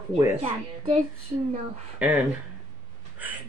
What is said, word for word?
with. Yeah, that's enough. And